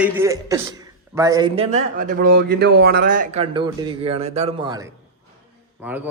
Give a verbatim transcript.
ഇത് അതിന്റെ തന്നെ മറ്റേ ബ്ലോഗിന്റെ ഓണറെ കണ്ടുകൊണ്ടിരിക്കുകയാണ്. ഇതാണ് മാള്. മാള്